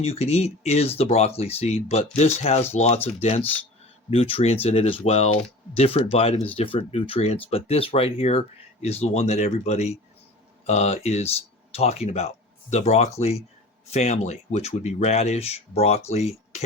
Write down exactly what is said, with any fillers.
you can eat is the broccoli seed, but this has lots of dense nutrients in it as well, different vitamins, different nutrients, but this right here is the one that everybody uh, is talking about, the broccoli family, which would be radish, broccoli,